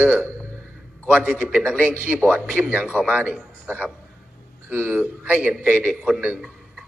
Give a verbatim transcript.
เออก่อนที่จะเป็นนักเล่นคีย์บอร์ดพิมพ์อย่างเขามานี่นะครับคือให้เห็นใจเด็กคนหนึ่ง